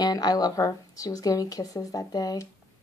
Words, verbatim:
and I love her. She was giving me kisses that day.